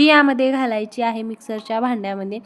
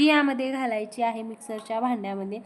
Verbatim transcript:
ती यामध्ये घालायची आहे मिक्सरच्या भांड्यामध्ये.